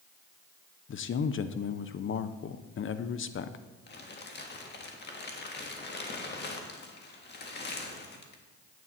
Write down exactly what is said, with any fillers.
This young gentleman was remarkable in every respect.